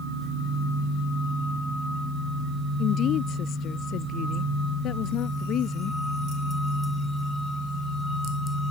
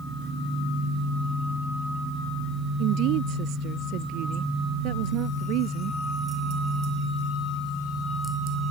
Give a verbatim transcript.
"Indeed, sister," said Beauty, "that was not the reason."